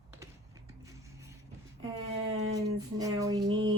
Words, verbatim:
And now we need